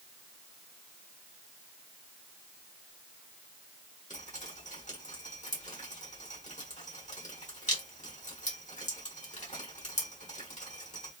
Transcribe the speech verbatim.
(no speech)